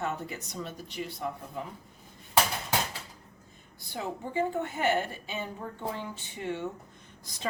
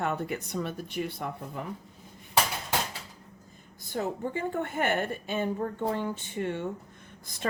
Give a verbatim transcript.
towel to get some of the juice off of them. So we're going to go ahead and we're going to start